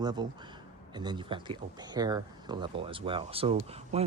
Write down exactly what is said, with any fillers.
level, and then you've got the au pair level as well. So one